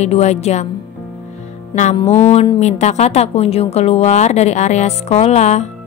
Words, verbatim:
dua jam. Namun, Mintaka tak kunjung keluar dari area sekolah.